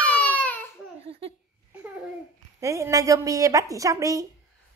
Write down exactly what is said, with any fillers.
Đấy, này zombie bắt chị Sóc đi.